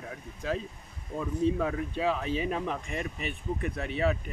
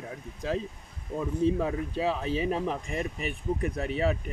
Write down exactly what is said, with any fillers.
गिचाई और मी मर जा ये ना खैर फेसबुक के जरिए